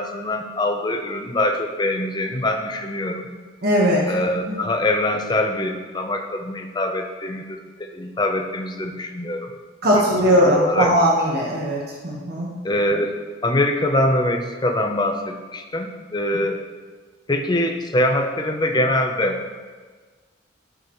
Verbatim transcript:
aldığı ürünü daha çok beğeneceğini ben düşünüyorum. Evet. Eee, daha evrensel bir damak tadına hitap ettiğimizi hitap ettiğimizi de düşünüyorum Türk mutfağı Katılıyorum olarak. tamamıyla, evet. Hı hı. Eee, Amerika'dan ve Meksika'dan bahsetmiştin. Eee, peki seyahatlerinde genelde